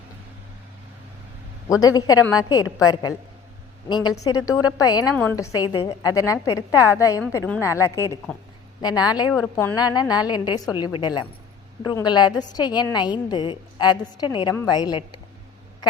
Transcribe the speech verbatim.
உதவிகரமாக இருப்பார்கள். நீங்கள் சிறு தூர பயணம் ஒன்று செய்து அதனால் பெருத்த ஆதாயம் பெறும் நாளாக இருக்கும். இந்த நாளை ஒரு பொன்னான நாள் என்றே சொல்லிவிடலாம். இன்று உங்கள் அதிர்ஷ்ட எண் ஐந்து, அதிர்ஷ்ட நிறம் வயலட்.